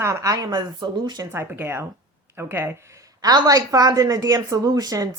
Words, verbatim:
time, I am a solution type of gal. Okay. I like finding a damn solution